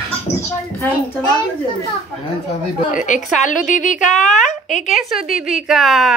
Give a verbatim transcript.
एक सालू दीदी का, एक ऐसो दीदी का।